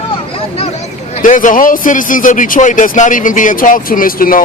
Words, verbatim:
There's a whole citizens of Detroit that's not even being talked to, Mister No.